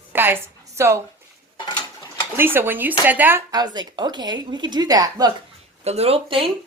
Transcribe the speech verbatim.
Guys, so, Lisa, when you said that, I was like, okay, we could do that. Look, the little thing